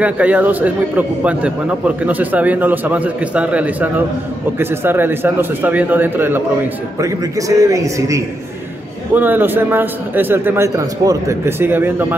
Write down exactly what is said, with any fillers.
Callados es muy preocupante, bueno, porque no se está viendo los avances que están realizando o que se está realizando, se está viendo dentro de la provincia. Por ejemplo, ¿en qué se debe incidir? Uno de los temas es el tema de transporte, que sigue habiendo más